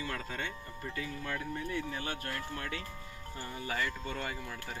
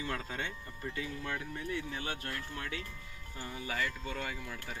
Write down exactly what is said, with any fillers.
ಮಾಡ್ತಾರೆ. ಫಿಟ್ಟಿಂಗ್ ಮಾಡಿದ ಮೇಲೆ ಇದನ್ನೆಲ್ಲ ಜಾಯಿಂಟ್ ಮಾಡಿ ಲೈಟ್ ಬರೋ ಹಾಗೆ ಮಾಡ್ತಾರೆ.